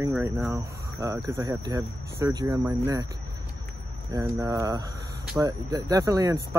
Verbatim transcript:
right now because uh, I have to have surgery on my neck, and uh, but definitely inspired.